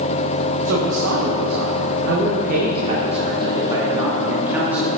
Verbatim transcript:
So the song goes on. I would have paid to have this printed if I had not been counseled.